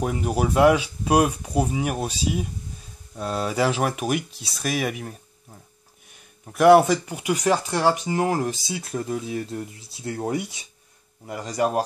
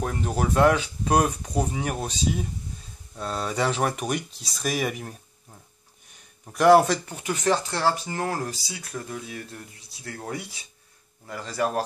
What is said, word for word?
problèmes de relevage peuvent provenir aussi euh, d'un joint torique qui serait abîmé. Voilà. Donc là, en fait, pour te faire très rapidement le cycle de, de, du liquide hydraulique, on a le réservoir